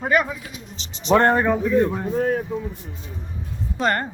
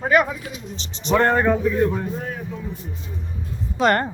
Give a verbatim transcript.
ਫੜਿਆ ਫੜ ਕੇ ਬੜਿਆਂ ਦੇ ਗੱਲ ਤੇ ਕੀ ਫੜਿਆ ਦੋ ਮਿੰਟ ਹੈ।